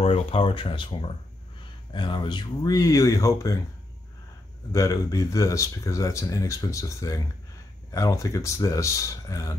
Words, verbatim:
toroidal power transformer. And I was really hoping that it would be this, because that's an inexpensive thing. I don't think it's this. And